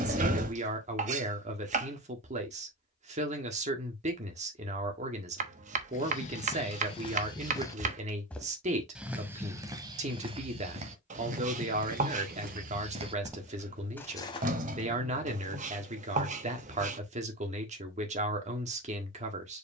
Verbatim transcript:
say that we are aware of a painful place, filling a certain bigness in our organism. Or we can say that we are inwardly in a state of pain, seem to be that, although they are inert as regards the rest of physical nature, they are not inert as regards that part of physical nature which our own skin covers.